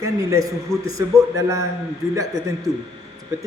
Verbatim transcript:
kan nilai suhu tersebut dalam julat tertentu. Seperti